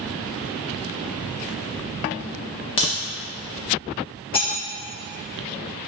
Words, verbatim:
(no speech)